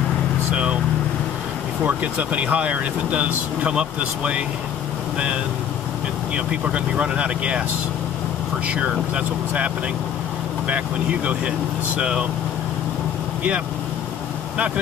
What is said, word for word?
So before it gets up any higher, and if it does come up this way, then it, you know, people are going to be running out of gas for sure. That's what was happening back when Hugo hit. So yeah, not going to